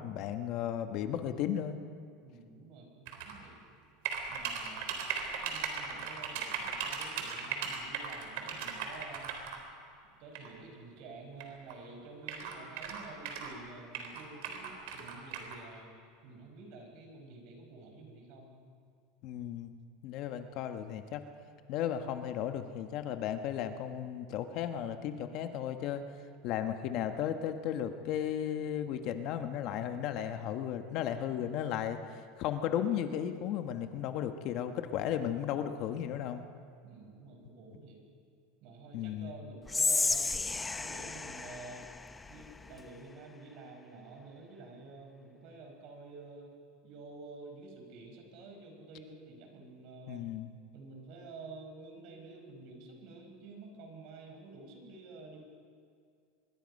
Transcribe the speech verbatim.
bạn uh, bị mất uy tín nữa. Nếu mà bạn coi được thì chắc, nếu mà không thay đổi được thì chắc là bạn phải làm công chỗ khác hoặc là kiếm chỗ khác thôi, chứ làm mà khi nào tới tới tới lượt cái quy trình đó mình nó lại nó lại hư rồi nó lại hư rồi nó lại không có đúng như cái ý muốn của mình thì cũng đâu có được gì đâu, kết quả thì mình cũng đâu có được hưởng gì nữa đâu. Ừ. Ừ. mình mình phải uh, ngưng đây để mình dưỡng sức nữa, chứ mất công mai không có đủ sức đi uh, đi